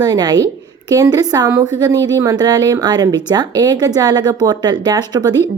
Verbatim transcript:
ായി കേന്ദ്ര സാമൂഹിക നീതി മന്ത്രാലയം ആരംഭിച്ച ഏകജാലക പോർട്ടൽ രാഷ്ട്രപതി